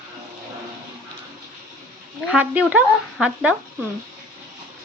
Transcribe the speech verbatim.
হাত দিয়ে উঠাও, হাত দাও। হুম